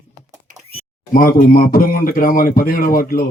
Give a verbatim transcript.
మాకు మా పుడంగుంట గ్రామానికి పదిహేడవ వార్డులో